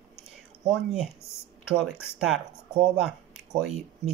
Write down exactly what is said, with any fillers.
On je čovek starog kova koji mi